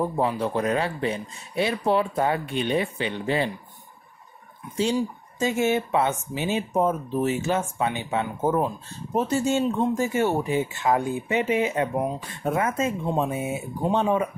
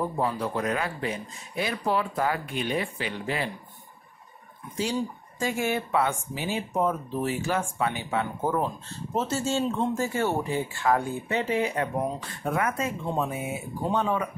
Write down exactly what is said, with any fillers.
মুখ বন্ধ করে রাখবেন, এরপর তা গিলে ফেলবেন। তিন থেকে পাঁচ মিনিট পর দুই গ্লাস পানি পান করুন। প্রতিদিন ঘুম থেকে উঠে খালি পেটে এবং রাতে ঘুমানে ঘুমানোর